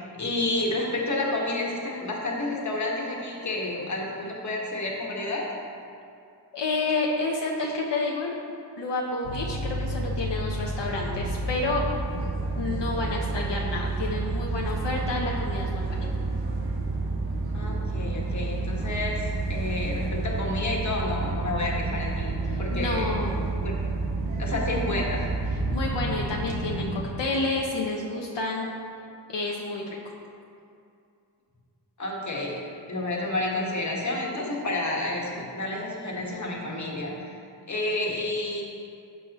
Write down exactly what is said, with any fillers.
Y respecto a la comida, existen bastantes restaurantes allí que, a los que uno puede acceder con variedad. Eh, ese hotel que te digo, Luapo Beach, creo que solo tiene dos restaurantes, pero no van a extrañar nada. Tienen muy buena oferta, la comida es muy buena. Ah, ok, ok. Entonces, eh, respecto a comida y todo, no, no me voy a quejar aquí. Porque, No, bueno, o sea, sí es buena. muy bueno y también tienen cócteles, si les gustan, es muy rico. Ok, lo voy a tomar en consideración entonces para eso, darles las sugerencias a mi familia. Eh, y